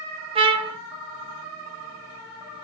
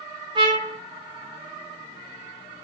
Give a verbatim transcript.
(no speech)